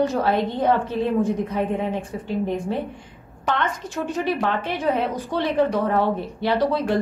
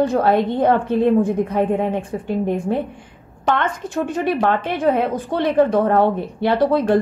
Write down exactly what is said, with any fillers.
जो आएगी आपके लिए मुझे दिखाई दे रहा है नेक्स्ट फिफ्टीन डेज में, पास्ट की छोटी छोटी बातें जो है उसको लेकर दोहराओगे, या तो कोई गलती